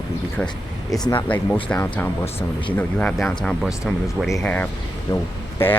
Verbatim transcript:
because it's not like most downtown bus terminals. You know, you have downtown bus terminals where they have, you know,